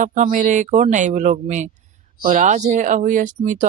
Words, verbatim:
आपका मेरे एक और नए व्लॉग में। और आज है अहोई अष्टमी, तो